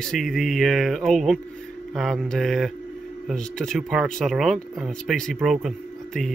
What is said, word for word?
You see the uh, old one, and uh, there's the two parts that are on it, and it's basically broken.